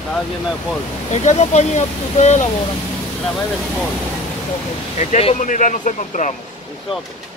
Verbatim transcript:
Estaba lleno de polvo. ¿En qué compañía ustedes elaboran? La Bebe Sport. ¿En qué comunidad nos encontramos? Nosotros.